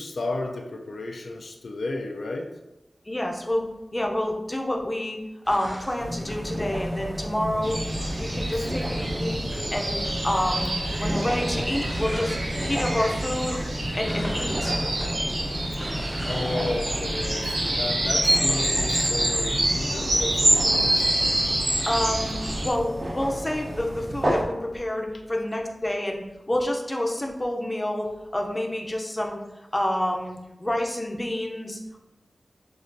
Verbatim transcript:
start the preparations today, right? Yes, well, yeah, we'll do what we um, plan to do today, and then tomorrow we can just take it easy. And um, when we're ready to eat, we'll just heat up our food and, and eat. Okay. And that food is already heated or prepared? Um, well, we'll save the, the food that we prepared for the next day, and we'll just do a simple meal of maybe just some um, rice and beans